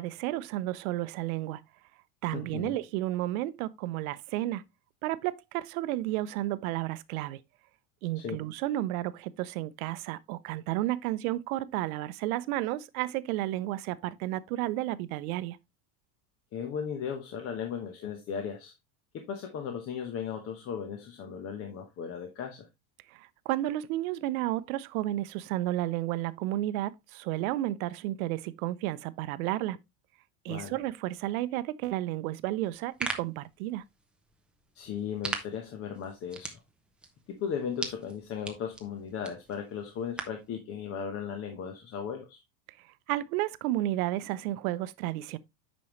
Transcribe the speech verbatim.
de ser usando solo esa lengua. También Ujú. elegir un momento, como la cena, para platicar sobre el día usando palabras clave. Sí. Incluso nombrar objetos en casa o cantar una canción corta al lavarse las manos hace que la lengua sea parte natural de la vida diaria. Qué buena idea usar la lengua en acciones diarias. ¿Qué pasa cuando los niños ven a otros jóvenes usando la lengua fuera de casa? Cuando los niños ven a otros jóvenes usando la lengua en la comunidad, suele aumentar su interés y confianza para hablarla. Eso Vale. refuerza la idea de que la lengua es valiosa y compartida. Sí, me gustaría saber más de eso. ¿Qué tipo de eventos se organizan en otras comunidades para que los jóvenes practiquen y valoren la lengua de sus abuelos? Algunas comunidades hacen juegos tradicionales